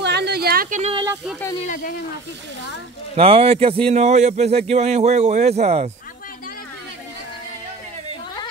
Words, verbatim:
Jugando ya, que no se las quiten ni las dejen así tiradas. No, es que así no, yo pensé que iban en juego esas.